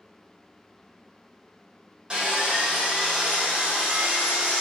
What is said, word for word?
(no speech)